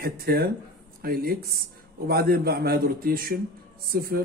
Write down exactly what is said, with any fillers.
حتان هاي الاكس، وبعدين بعمل روتيشن صفر